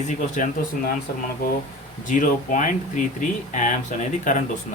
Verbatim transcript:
Is equals to ఎంత వస్తుంది answer మనకు zero point three three amps అనేది కరెంట్ వస్తుంది.